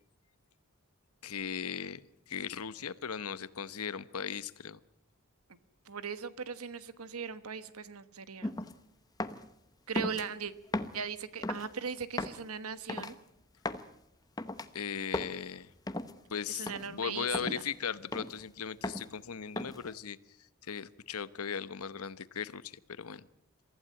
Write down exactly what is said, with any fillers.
que, que Rusia, pero no se considera un país, creo. Por eso, pero si no se considera un país, pues no sería. Groenlandia ya dice que, ah, pero dice que sí es una nación. Eh, Es pues una enorme voy, voy a isla. verificar, de pronto simplemente estoy confundiéndome, pero sí, se había escuchado que había algo más grande que Rusia, pero bueno.